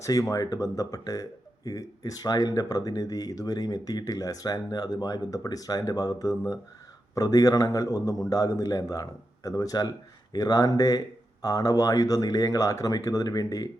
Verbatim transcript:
ചർച്ചയുമായിട്ട് ബന്ധപ്പെട്ട് ഇസ്രായേലിൻ്റെ പ്രതിനിധി ഇതുവരെയും എത്തിയിട്ടില്ല. ഇസ്രായേലിന് അതുമായി ബന്ധപ്പെട്ട് ഇസ്രായേലിൻ്റെ ഭാഗത്തു നിന്ന് പ്രതികരണങ്ങൾ ഒന്നും ഉണ്ടാകുന്നില്ല എന്നതാണ്. എന്ന് വെച്ചാൽ ഇറാൻ്റെ ആണവായുധ നിലയങ്ങൾ ആക്രമിക്കുന്നതിന് വേണ്ടി